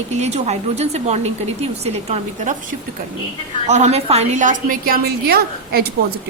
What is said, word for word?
कि ये जो हाइड्रोजन से बॉन्डिंग करी थी उससे इलेक्ट्रॉन अपनी तरफ शिफ्ट करनी है। और हमें फाइनली लास्ट में क्या मिल गया, एच पॉजिटिव।